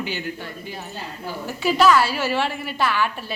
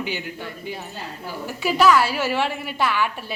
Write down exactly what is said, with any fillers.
ഇട്ടിട്ട് അതിന് ഒരുപാട് ഇങ്ങനെ ഇട്ട് ആട്ടല്ല